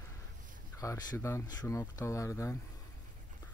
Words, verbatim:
Karşıdan şu noktalardan